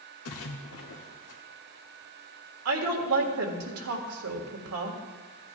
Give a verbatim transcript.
I don't like them to talk so, Papa.